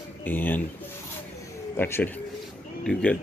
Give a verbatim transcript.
and that should do good.